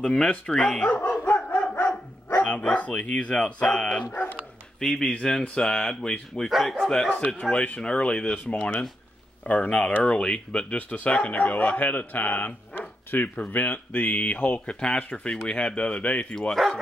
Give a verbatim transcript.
The mystery, obviously he's outside, Phoebe's inside. We, we fixed that situation early this morning, or not early, but just a second ago, ahead of time, to prevent the whole catastrophe we had the other day. If you watched